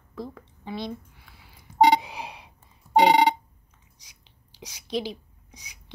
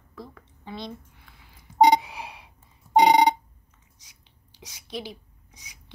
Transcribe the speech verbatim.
Boop. I mean, hey, skitty, skitty.